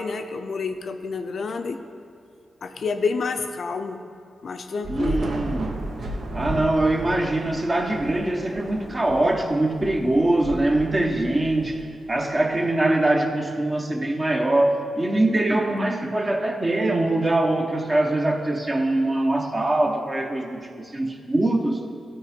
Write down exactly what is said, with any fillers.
né, que eu morei em Campina Grande, aqui é bem mais calmo, mais tranquilo. Ah, não, eu imagino, a cidade grande é sempre muito caótico, muito perigoso, né, muita gente, as, a criminalidade costuma ser bem maior, e no interior, por mais que pode até ter um lugar ou outro, os caras às vezes aconteciam um, um asfalto, qualquer coisa do tipo assim, uns furtos,